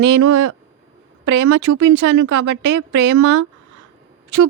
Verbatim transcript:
నేను ప్రేమ చూపించాను కాబట్టే ప్రేమ చూ